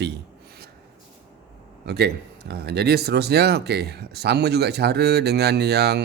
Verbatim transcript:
Okey, ha, jadi seterusnya okey, sama juga cara dengan yang